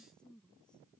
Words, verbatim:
symbols